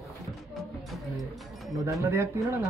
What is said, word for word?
මේ නොදන්න දෙයක් තියෙනවා නම්